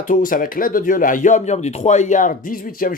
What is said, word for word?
tous avec l'aide de Dieu, la Yom Yom du trois Iyar, dix-huitième